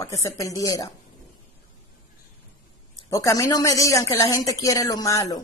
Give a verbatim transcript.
para que se perdiera. Porque a mí no me digan que la gente quiere lo malo.